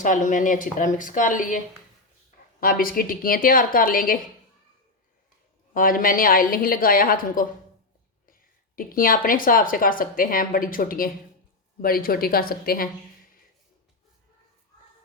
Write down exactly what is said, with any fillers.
आलू मैंने अच्छी तरह मिक्स कर लिए। अब इसकी टिक्कियाँ तैयार कर लेंगे। आज मैंने ऑयल नहीं लगाया हाथों को। टिक्कियाँ अपने हिसाब से कर सकते हैं, बड़ी छोटी बड़ी छोटी कर सकते हैं।